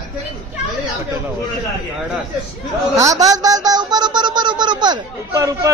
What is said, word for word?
हाँ बस बस बस ऊपर ऊपर ऊपर ऊपर ऊपर ऊपर ऊपर